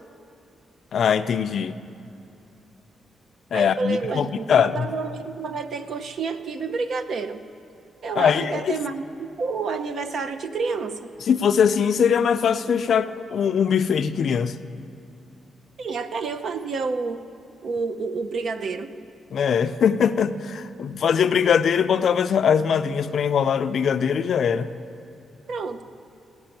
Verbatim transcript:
Ah, entendi. É, Aí aí falei, é ué, complicado. provavelmente ela vai ter coxinha, quibe e brigadeiro. Eu acho que é Aí, demais o aniversário de criança. se fosse assim, seria mais fácil fechar um, um buffet de criança. Sim, até eu fazia o, o, o, o brigadeiro. É. Fazia brigadeiro e botava as, as madrinhas para enrolar o brigadeiro e já era. Pronto.